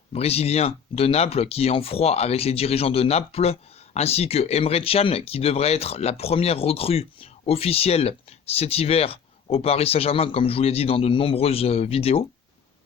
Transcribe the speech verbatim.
brésilien de Naples, qui est en froid avec les dirigeants de Naples, ainsi que Emre Can, qui devrait être la première recrue officielle cet hiver au Paris Saint-Germain, comme je vous l'ai dit dans de nombreuses vidéos.